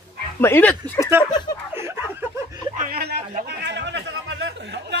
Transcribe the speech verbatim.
Mainit! Akala ko nasa kapal na.